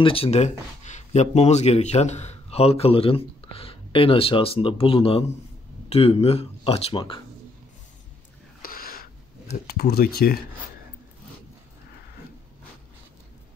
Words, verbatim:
Bunun içinde yapmamız gereken halkaların en aşağısında bulunan düğümü açmak. Evet, buradaki